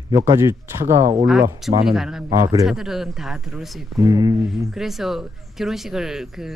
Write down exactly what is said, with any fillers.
몇 가지 차가 올라 아, 충분히 많은 가능합니다. 아, 그래요? 차들은 다 들어올 수 있고 음. 그래서 결혼식을 그